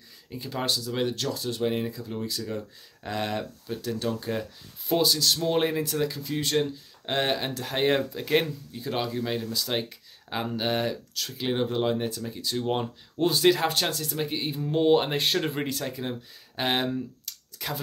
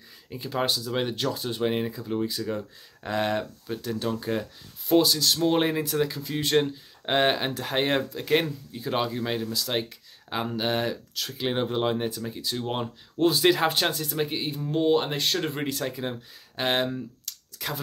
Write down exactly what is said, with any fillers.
in comparison to the way the Jotas went in a couple of weeks ago. Uh, but Dendoncker forcing Smalling into the confusion. Uh, and De Gea, again, you could argue, made a mistake. And uh, trickling over the line there to make it two one. Wolves did have chances to make it even more, and they should have really taken them. Um,